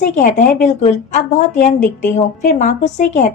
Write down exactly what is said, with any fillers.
से कहता है बिल्कुल, आप बहुत यंग दिखते हो। फिर मार्क उससे कहती